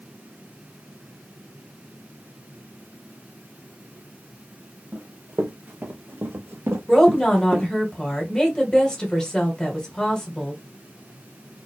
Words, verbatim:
Rognon, on her part, made the best of herself that was possible.